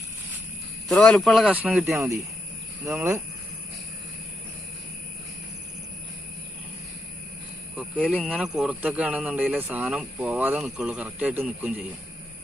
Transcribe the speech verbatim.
ഇത്ര വലുപ്പമുള്ള കഷ്ണം കിട്ടിയാൽ മതി. ഇത് നമ്മള് കൊക്കയിൽ ഇങ്ങനെ പുറത്തൊക്കെ ആണെന്നുണ്ടെങ്കിൽ സാധനം പോവാതെ നിൽക്കുള്ളൂ, കറക്റ്റായിട്ട് നിൽക്കുകയും ചെയ്യും.